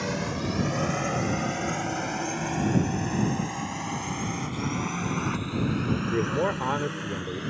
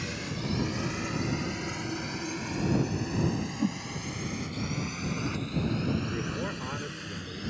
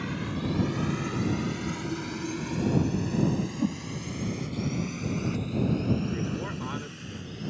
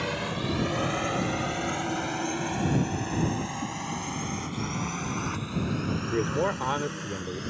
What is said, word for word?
He is more honest than the